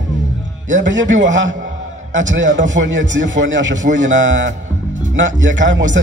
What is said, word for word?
ye be ye bi wo ha a kire ya dofo ni atie fo ni ahwefo nyina na ye kai mo